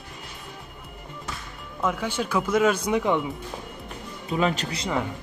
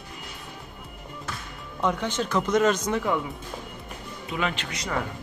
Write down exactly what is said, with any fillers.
Arkadaşlar kapılar arasında kaldım. Dur lan, çıkış nerede?